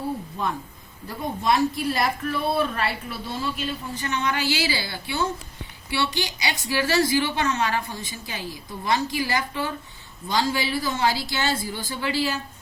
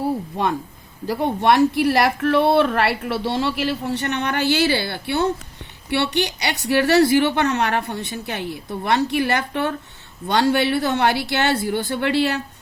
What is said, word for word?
One. देखो one की left लो right लो दोनों के लिए फंक्शन हमारा यही रहेगा। क्यों? क्योंकि x ग्रेटर देन जीरो पर हमारा फंक्शन क्या है, तो वन की लेफ्ट और वन वैल्यू तो हमारी क्या है, जीरो से बड़ी है।